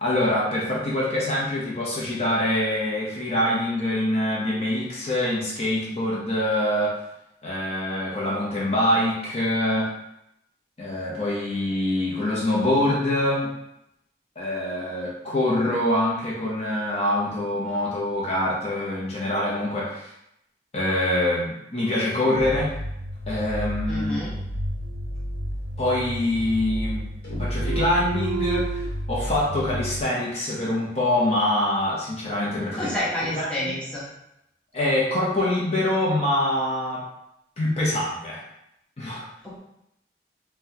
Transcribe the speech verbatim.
Allora, per farti qualche esempio, ti posso citare freeriding in B M X, in skateboard, eh, con la mountain bike, eh, poi con lo snowboard, eh, corro anche con auto, moto, kart, in generale comunque eh, mi piace correre. Ehm, Mhm. Poi faccio free climbing, ho fatto calisthenics per un po', ma sinceramente Cos'è preferisco correre. calisthenics? È corpo libero, ma più pesante.